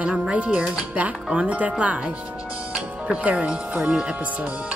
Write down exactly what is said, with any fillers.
And I'm right here, back on the deck live, preparing for a new episode.